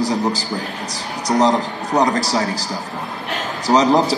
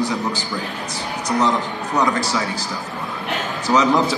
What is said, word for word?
That looks great. It's, it's a lot of it's a lot of exciting stuff going on. So I'd love to